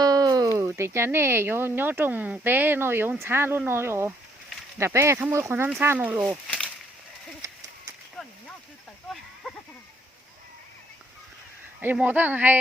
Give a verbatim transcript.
แต่จะเนี่ยโยนโยจงเต้โนโยนช้าลุ้นโนโยแต่เป้ทำมือคนทั้งช้าโนโยไอ้หมอตั้งให้